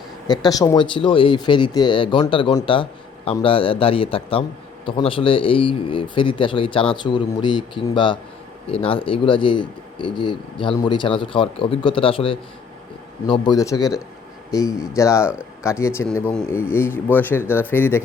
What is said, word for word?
একটা সময় ছিল এই ফেরিতে ঘন্টার ঘন্টা আমরা দাঁড়িয়ে থাকতাম। তখন আসলে এই ফেরিতে আসলে এই চানাচুর মুড়ি কিংবা না এগুলা যে এই যে ঝালমুড়ি চানাচুর খাওয়ার অভিজ্ঞতাটা আসলে নব্বই দশকের এই যারা কাটিয়েছেন এবং এই এই বয়সের যারা ফেরি দেখে